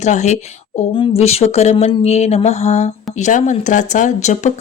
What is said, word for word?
मंत्र आहे ओम विश्वकर्मण्ये नमः. या मंत्राचा जप